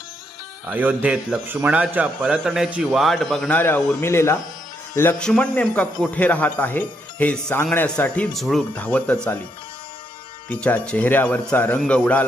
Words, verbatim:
अयोध्येत लक्ष्मणाच्या परतण्याची वाट बघणाऱ्या उर्मिलेला लक्ष्मण नेमका कुठे राहत आहे हे सांगण्यासाठी झुळूक धावतच आली. तिच्या चेहऱ्यावरचा रंग उडाला.